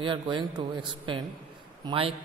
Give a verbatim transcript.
We are going to explain mic